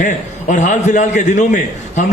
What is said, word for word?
हैं और हाल फिलहाल के दिनों में हम